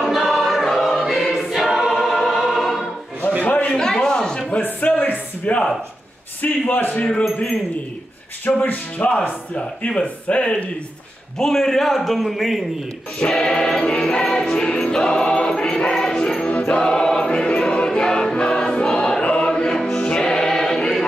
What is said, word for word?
Бажаю вам веселих свят, всій вашій родині, щоби щастя і веселість були рядом нині. Щедрий вечір, добрий вечір, добрий людям на здоров'я.